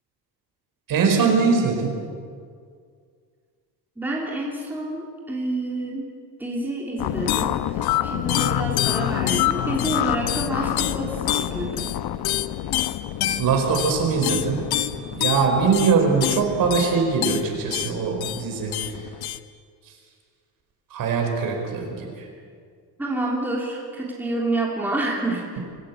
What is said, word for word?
En son ne izledin? Ben en son e, dizi izledim. Filmlere biraz ara verdim. Dizi olarak da Last of Us izledim. Last of Us'ı mı izledin? Ya bilmiyorum, çok bana şey geliyor açıkçası o dizi. Hayal kırıklığı gibi. Tamam dur. Kötü bir yorum yapma.